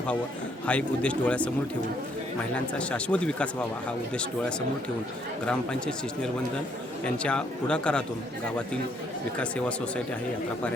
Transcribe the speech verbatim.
व्हावं हा एक उद्देश डोळ्यासमोर ठेवून, महिलांचा शाश्वत विकास व्हावा हा उद्देश डोळ्यासमोर ठेवून ग्रामपंचायत शिशनिर्वंदन यांच्या पुढाकारातून गावातील विकास सेवा सोसायटी आहे यात्रा